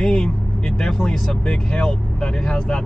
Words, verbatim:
me, it definitely is a big help that it has that